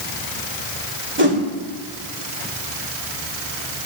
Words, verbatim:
(no speech)